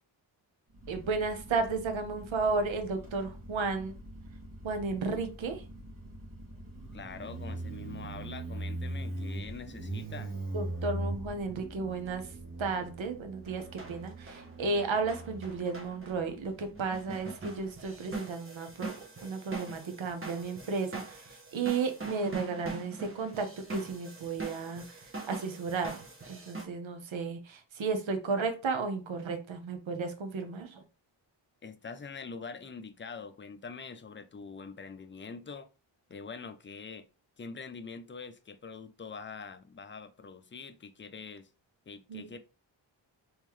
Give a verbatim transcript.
Eh, buenas tardes, hágame un favor, el doctor Juan, Juan Enrique. Claro, con ese mismo habla, coménteme qué necesita. Doctor Juan Enrique, buenas tardes, buenos días, qué pena. Eh, hablas con Juliet Monroy. Lo que pasa es que yo estoy presentando una, pro- una problemática amplia en mi empresa y me regalaron este contacto que si me podía asesorar. Entonces no sé si estoy correcta o incorrecta. ¿Me podrías confirmar? Estás en el lugar indicado. Cuéntame sobre tu emprendimiento. Eh, bueno, ¿qué, qué emprendimiento es? ¿Qué producto vas a, vas a producir? ¿Qué quieres? ¿Qué, qué, qué-